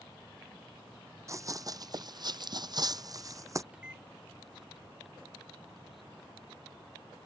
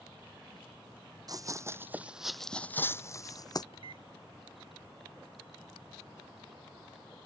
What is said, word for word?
(no speech)